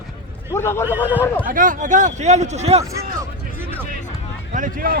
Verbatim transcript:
Guarda, guarda, guarda, guarda. Acá, acá, llega Lucho, llega. Dale, llega.